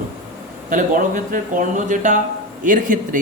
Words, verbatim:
তাহলে বর্গক্ষেত্রের কর্ণ যেটা এর ক্ষেত্রে